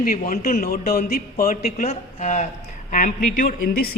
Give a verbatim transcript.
We want to note down the particular uh, amplitude in the